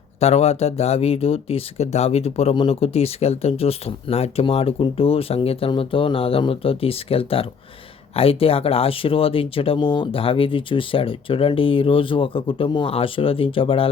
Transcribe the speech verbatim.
తర్వాత దావీదు తీసుకు దావీదుపురమునకు తీసుకెళ్తాం చూస్తాం. నాట్యం ఆడుకుంటూ సంగీతములతో నాదములతో తీసుకెళ్తారు. అయితే అక్కడ ఆశీర్వదించడము దావీదు చూశాడు. చూడండి, ఈరోజు ఒక కుటుంబం ఆశీర్వదించబడాలి